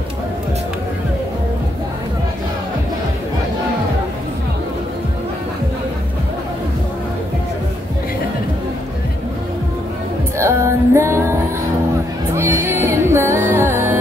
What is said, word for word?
떠나지 마.